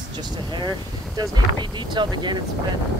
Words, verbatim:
Just a hair. It does need to be detailed again. It's been